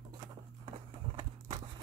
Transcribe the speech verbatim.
(no speech)